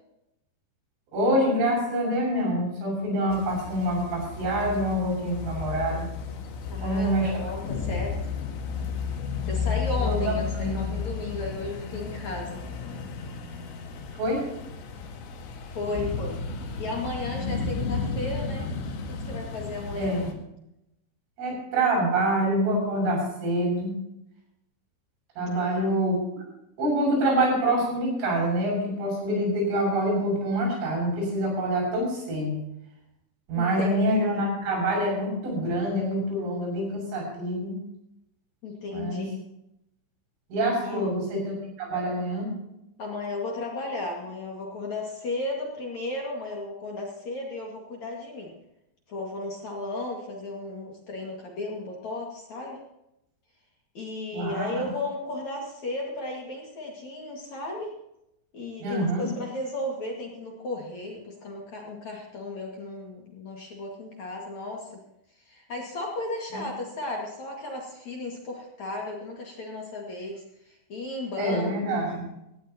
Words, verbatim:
Hoje, graças a Deus, não. Só fui dar uma, uma passeada, uma voltinha com o namorado. Ah, tá certo. Eu saí ontem, eu saí ontem domingo, aí hoje eu fiquei em casa. Foi? Foi, foi. E amanhã já é segunda-feira, né? O que você vai fazer amanhã? É, é trabalho, vou acordar cedo. Trabalho. O bom que eu trabalho próximo de casa, né? O que possibilita que eu acorde um pouquinho mais tarde, não preciso acordar tão cedo. Mas a minha jornada de trabalho é muito grande, é muito longa, bem cansativa. Entendi. Mas... E a sua? Você também trabalha amanhã? Amanhã eu vou trabalhar, amanhã eu vou acordar cedo primeiro, amanhã eu vou acordar cedo e eu vou cuidar de mim. Vou, vou no salão, fazer uns treinos no cabelo, um botox, sabe? E aí eu Uau! vou acordar cedo para ir bem cedinho, sabe? E tem umas coisas para Aham. resolver, tem que ir no correio, buscar meu ca- um cartão meu que não, não chegou aqui em casa, nossa. Aí só coisa chata, sabe? Só aquelas filas insuportáveis que nunca chega a nossa vez. Ir em É banco. verdade.